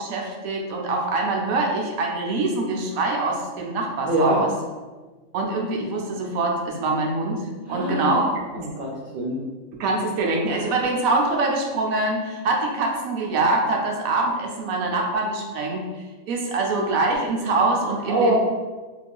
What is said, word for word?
beschäftigt und auf einmal höre ich ein Riesengeschrei aus dem Nachbarshaus. Ja. Und irgendwie, ich wusste sofort, es war mein Hund. Und genau. Oh Gott, schön. Du kannst es dir denken, er ist über den Zaun drüber gesprungen, hat die Katzen gejagt, hat das Abendessen meiner Nachbarn gesprengt, ist also gleich ins Haus und in oh. den